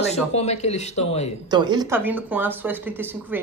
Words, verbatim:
Legal. Como é que eles estão aí? Então, ele tá vindo com a aço S trinta e cinco V.